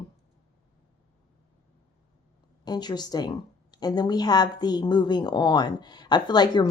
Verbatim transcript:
Interesting. And then we have the moving on. I feel like you're